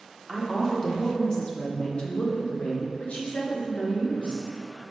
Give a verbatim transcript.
I offered to help Missus Redmayne to look at the ring, but she said it was no use.